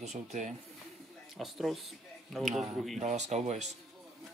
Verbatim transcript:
To jsou ty Astros, nebo no, to druhý? Dallas Cowboys.